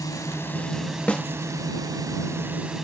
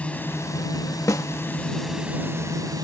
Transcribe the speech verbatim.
(no speech)